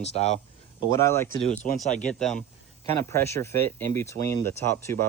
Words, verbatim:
style. But what I like to do is once I get them kind of pressure fit in between the top two by